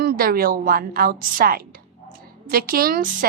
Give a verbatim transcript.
the real one outside. The king said